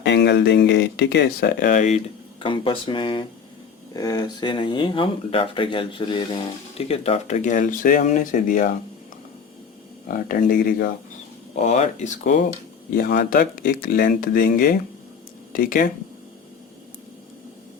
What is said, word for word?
Angle देंगे, ठीक है। साइड कंपास में से नहीं, हम ड्राफ्टर की हेल्प से ले रहे हैं, ठीक है। ड्राफ्टर की हेल्प से हमने से दिया टेन डिग्री का, और इसको यहाँ तक एक लेंथ देंगे, ठीक है।